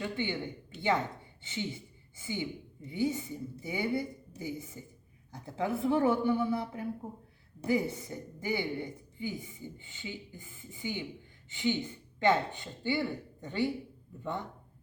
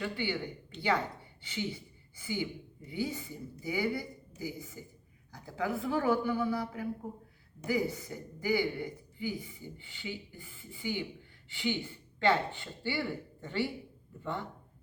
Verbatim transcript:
чотири, п'ять, шість, сім, вісім, дев'ять, десять. А тепер в зворотному напрямку. десять, дев'ять, вісім, сім, шість, п'ять, чотири, три, два,